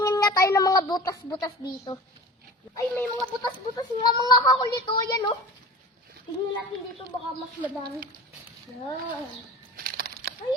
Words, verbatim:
Tingin nga tayo ng mga butas-butas dito. Ay, may mga butas-butas nga mga kakulito. Yan o. Tingnan natin dito baka mas madami. Yan.